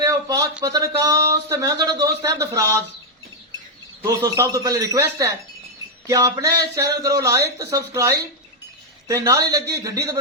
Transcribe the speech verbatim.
पाक पत्रकास्ट, मैं ਤੁਹਾਡਾ ਦੋਸਤ ਅਹਿਮਦ ਫਰਾਜ਼। ਦੋਸਤੋ ਸਭ ਤੋਂ ਪਹਿਲੇ ਰਿਕੁਐਸਟ ਹੈ ਕਿ ਆਪਣੇ ਚੈਨਲ ਕਰੋ ਲਾਈਕ ਤੇ ਸਬਸਕ੍ਰਾਈਬ ਤੇ ਨਾਲ ਹੀ ਲੱਗੀ ਘੰਟੀ